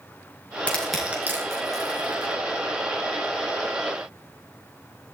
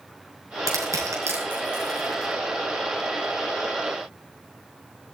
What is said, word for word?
(no speech)